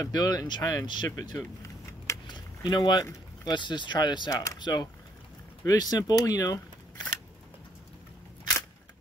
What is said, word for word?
build it in China and ship it to, you know what, let's just try this out. So really simple, you know,